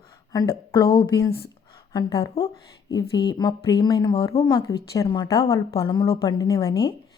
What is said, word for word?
And clove beans అంటారు. ఇవి మా ప్రియమైన వారు మాకు ఇచ్చారన్నమాట, వాళ్ళు పొలంలో పండినవని.